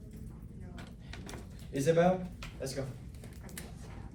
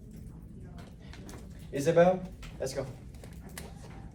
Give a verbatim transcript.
Isabel, let's go.